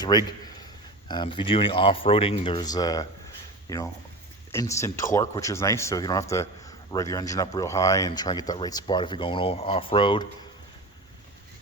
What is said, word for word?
rig. Um, if you do any off-roading, there's uh, you know, instant torque, which is nice, so you don't have to rev your engine up real high and try and get that right spot if you're going off-road.